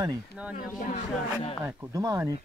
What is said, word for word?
Domani? No, andiamo. Ecco, domani